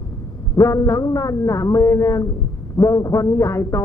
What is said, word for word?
ย้อนหลังนั้นน่ะมีเนี่ยมงคลใหญ่โต